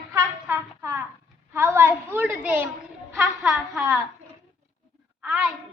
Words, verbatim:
Ha ha ha. How I fooled them. Ha ha ha. I